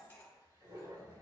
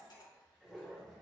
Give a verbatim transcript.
(no speech)